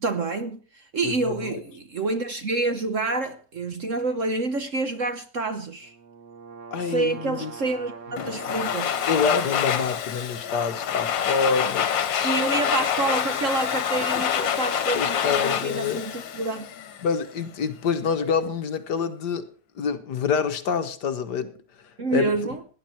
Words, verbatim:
Também. E eu, eu, Mas, eu ainda cheguei a jogar, eu tinha os Beyblade, eu ainda cheguei a jogar os Tazos. Que sei, aqueles que ai, saíam nas batatas fritas. eu ando na máquina nos Estados, está foda. E eu ia para a escola com aquela carteirinha com os Tazos todos coloridos, assim, tudo grande. Mas, e, e depois nós jogávamos naquela de, de virar os tazos, estás a ver? Era, Mesmo?